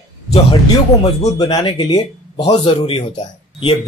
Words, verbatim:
जो हड्डियों को मजबूत बनाने के लिए बहुत जरूरी होता है। ये